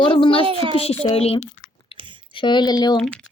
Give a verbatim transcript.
Doğru bunlar çok işi söyleyeyim. Şöyle Leon.